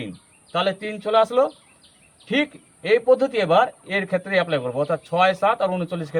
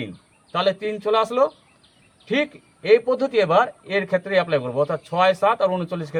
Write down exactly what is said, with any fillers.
তাহলে তিন চলে আসলো। ঠিক এই পদ্ধতি এবার এর ক্ষেত্রে অ্যাপ্লাই করবো, অর্থাৎ ছয় সাত আর উনচল্লিশ